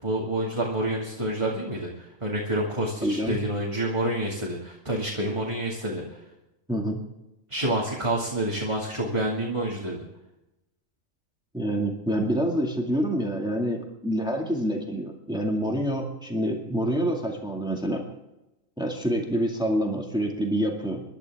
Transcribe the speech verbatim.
Bu oyuncular Mourinho istediği oyuncular değil miydi? Örnek veriyorum Kostic dediğin oyuncuyu Mourinho istedi. Talisca'yı Mourinho istedi. Hı hı. Szymański kalsın dedi. Szymański çok beğendiğim bir oyuncu dedi. Yani, yani biraz da işte diyorum ya yani herkes lekeliyor. Yani Mourinho şimdi Mourinho da saçmaladı mesela. Yani sürekli bir sallama, sürekli bir yapı.